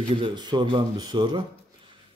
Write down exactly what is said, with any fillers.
ilgili sorulan bir soru.